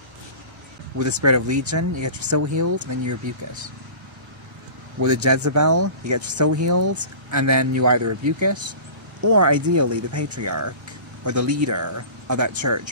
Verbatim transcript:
With the Spirit of Legion, you get your soul healed, and then you rebuke it. With a Jezebel, you get your soul healed, and then you either rebuke it, or ideally the Patriarch, or the leader of that church,